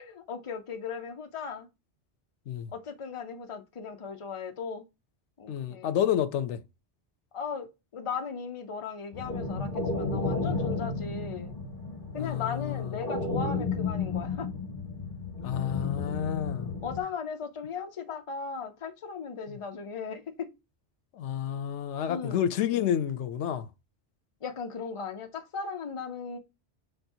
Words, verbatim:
오케이, 오케이. 그러면 후자. 음, 어쨌든 간에 후자 그냥 덜 좋아해도. 음. 아, 오케이. 너는 어떤데? 아, 나는 이미 너랑 얘기하면서 알았겠지만 나 완전 전자지. 그냥 나는 아, 내가 좋아하면 그만인 거야. 아, 어장 안에서 좀 헤엄치다가 탈출하면 되지, 나중에. 아, 아, 약간 그걸 음, 즐기는 거구나. 약간 그런 거 아니야? 짝사랑한다는